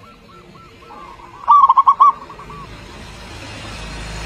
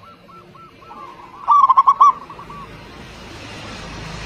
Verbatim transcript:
(no speech)